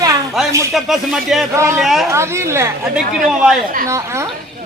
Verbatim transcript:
வாய் முட்டை பேச மாட்டியா? பரவாயில்லையா? அது இல்ல அடைக்கிடுவோம் வாய.